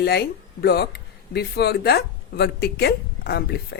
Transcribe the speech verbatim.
line block before the vertical amplifier.